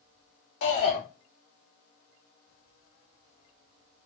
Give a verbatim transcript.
(no speech)